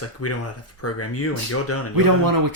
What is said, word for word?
It's like, we don't want to have to program you, and you're done, and you're We don't done. want to